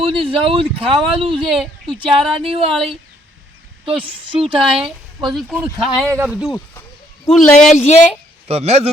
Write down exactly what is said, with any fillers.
જવું ખાવાનું છે તું ચારા નહીં વાળી તો શું થાય? પછી કોણ ખાય કે બધું કોણ લઈ આવી છે? તમે